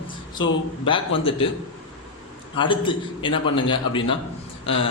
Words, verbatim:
so back வந்துட்டு அடுத்து என்ன பண்ணுங்க அப்படின்னா